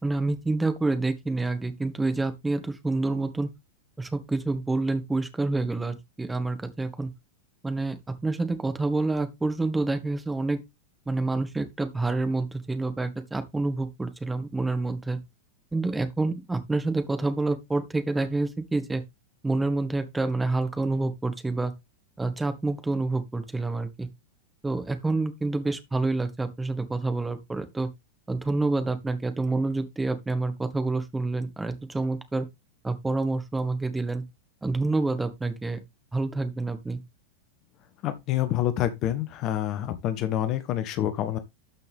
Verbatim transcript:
মানে আমি চিন্তা করে দেখিনি আগে। কিন্তু এই যে আপনি এত সুন্দর মতন সবকিছু বললেন, পরিষ্কার হয়ে গেল আরকি আমার কাছে এখন। মানে আপনার সাথে কথা বলার আগ পর্যন্ত দেখা গেছে অনেক মানে মানসিক একটা ভারের মধ্যে ছিল বা একটা চাপ অনুভব করছিলাম মনের মধ্যে। কিন্তু এখন আপনার সাথে কথা বলার পর থেকে দেখা গেছে কি যে মনের মধ্যে একটা মানে হালকা অনুভব করছি বা আ চাপমুক্ত অনুভব করছিলাম আরকি। তো এখন কিন্তু বেশ ভালোই লাগছে আপনার সাথে কথা বলার পরে। তো আ ধন্যবাদ আপনাকে। এত মনোযোগ দিয়ে আপনি আমার কথাগুলো শুনলেন। আর এত চমৎকার আ পরামর্শ আমাকে দিলেন। আ ধন্যবাদ আপনাকে। ভালো থাকবেন আপনি। আপনিও ভালো থাকবেন। আ আপনার জন্য অনেক, অনেক শুভকামনা